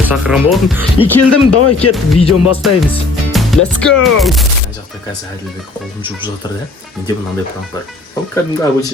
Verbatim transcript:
шақырған болатын. И келдім, давай кет, видеоны бастаймыз. Let's go! Жақта қазір Әділбек қолын жуып жатыр да. Менде мынандай пранк бар. Ол кәдімгі обычный